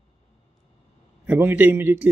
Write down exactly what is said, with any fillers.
এবং এটা ইমিডিয়েটলি